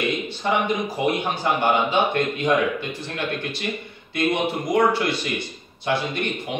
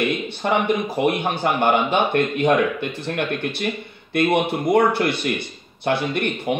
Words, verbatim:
사람들은 거의 항상 말한다. that 이하를. that 생략됐겠지? They want more choices. 자신들이 더